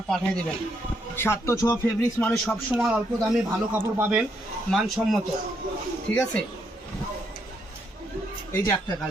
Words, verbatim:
পাঠিয়ে দেবেন। সাত তো ছ ফেব্রিক্স মানে সবসময় অল্প দামে ভালো কাপড় পাবেন, মানসম্মত। ঠিক আছে, এই যে একটা